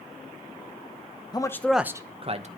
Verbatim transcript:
How much thrust? Cried Tom.